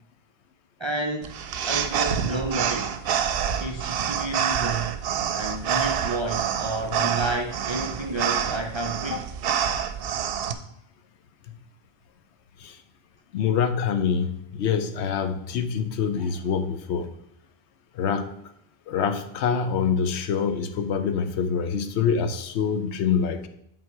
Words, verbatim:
And I guess normally it's criticism and public voice, or unlike anything else I have read. Murakami, yes, I have dipped into his work before. Rak- Rafka on the Shore is probably my favorite. His story are so dreamlike.